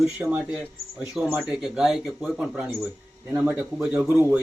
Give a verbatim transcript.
મનુષ્ય માટે, અશ્વ માટે કે ગાય કે કોઈ પણ પ્રાણી હોય એના માટે ખૂબ જ અઘરું હોય.